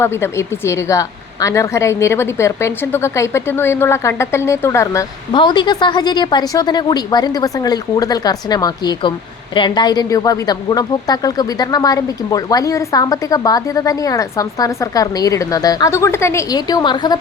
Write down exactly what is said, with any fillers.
വിധം എത്തിച്ചേരുക. അനർഹരായി നിരവധി പേർ പെൻഷൻ തുക കൈപ്പറ്റുന്നു എന്നുള്ള കണ്ടെത്തലിനെ തുടർന്ന് ഭൗതിക സാഹചര്യ പരിശോധന കൂടി വരും ദിവസങ്ങളിൽ കൂടുതൽ കർശനമാക്കിയേക്കും. രണ്ടായിരം രൂപ വീതം ഗുണഭോക്താക്കൾക്ക് വിതരണം ആരംഭിക്കുമ്പോൾ വലിയൊരു സാമ്പത്തിക ബാധ്യത തന്നെയാണ് സംസ്ഥാന സർക്കാർ നേരിടുന്നത്. അതുകൊണ്ട് തന്നെ ഏറ്റവും അർഹത